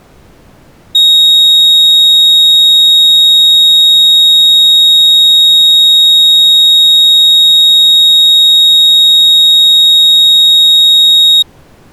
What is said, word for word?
(no speech)